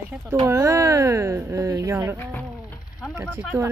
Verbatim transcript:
ตัวเออเออยองแล้วแต่สิตัว